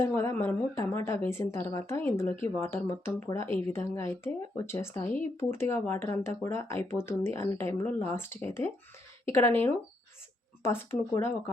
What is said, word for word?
కదా మనము టమాటా వేసిన తర్వాత ఇందులోకి వాటర్ మొత్తం కూడా ఈ విధంగా అయితే వచ్చేస్తాయి. పూర్తిగా వాటర్ అంతా కూడా అయిపోతుంది అనే టైంలో లాస్ట్కి అయితే ఇక్కడ నేను పసుపును కూడా ఒక